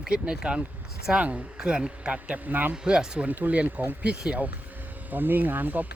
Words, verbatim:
คิดในการสร้างเขื่อนกักเก็บน้ำเพื่อสวนทุเรียนของพี่เขียวตอนนี้งานก็